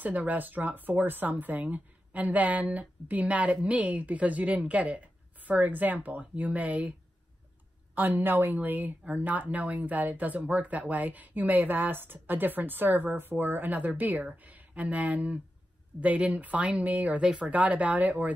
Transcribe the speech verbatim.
in the restaurant for something and then be mad at me because you didn't get it. For example, you may unknowingly or not knowing that it doesn't work that way, you may have asked a different server for another beer and then they didn't find me or they forgot about it or